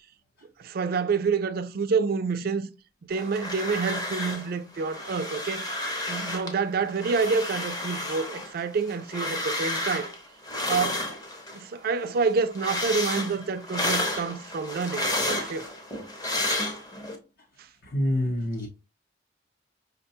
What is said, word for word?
For example, if you look at the future moon missions, they may they may help humans live beyond Earth. Okay, now that that very idea kind of feels both exciting and serious at the same time. Uh, so, I, so I guess NASA reminds us that progress comes from learning, not fear. Hmm.